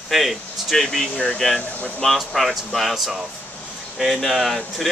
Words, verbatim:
Hey, it's J B here again with Miles Products and Biosolve. And uh, today